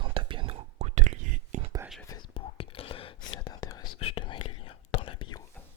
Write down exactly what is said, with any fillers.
dans ta piano coutelier, une page Facebook. Si ça t'intéresse, je te mets les liens dans la bio.